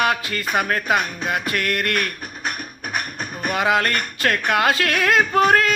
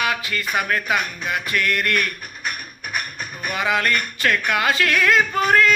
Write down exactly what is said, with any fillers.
సాక్షి సమేతంగా చేరి వరాలిచ్చే కాశీపురి